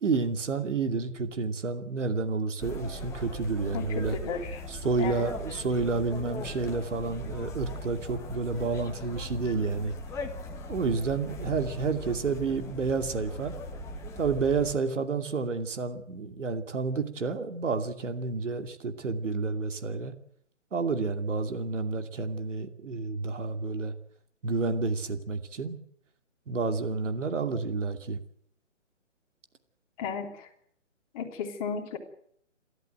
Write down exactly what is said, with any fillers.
İyi insan iyidir, kötü insan nereden olursa olsun kötüdür yani. Öyle soyla, soyla bilmem şeyle falan, e, ırkla çok böyle bağlantılı bir şey değil yani. O yüzden her herkese bir beyaz sayfa. Tabii beyaz sayfadan sonra insan yani tanıdıkça bazı kendince işte tedbirler vesaire alır yani bazı önlemler kendini e, daha böyle güvende hissetmek için bazı önlemler alır illaki. Evet, e, kesinlikle.